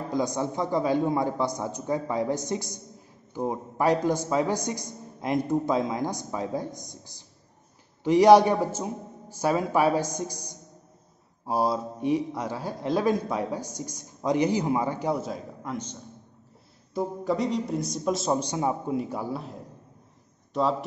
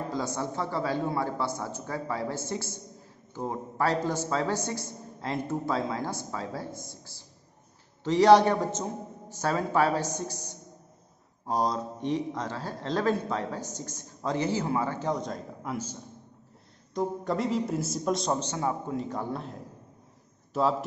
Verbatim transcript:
Plus alpha का value हमारे पास आ चुका है पाई बाय सिक्स, तो pi plus pi by six and to pi minus pi by six. तो ये आ गया बच्चों सेवन पाई बाय सिक्स और ये आ रहा है इलेवन पाई बाय सिक्स, और यही हमारा क्या हो जाएगा आंसर। तो कभी भी प्रिंसिपल सॉल्यूशन आपको निकालना है तो आप